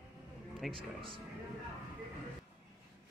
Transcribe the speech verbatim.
Thanks, guys.